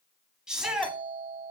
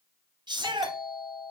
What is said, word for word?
Shit!